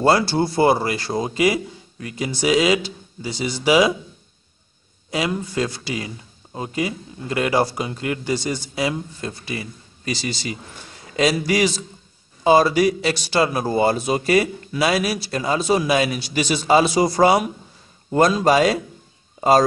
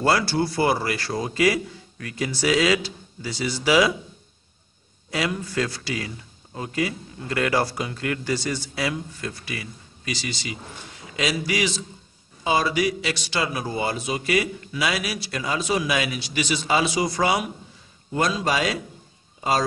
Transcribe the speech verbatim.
one to four ratio. Okay, we can say it, this is the M fifteen. Okay, grade of concrete, this is M fifteen P C C, and these are the external walls. Okay, nine inch and also nine inch. This is also from one by or